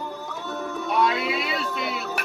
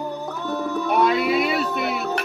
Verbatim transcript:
Are you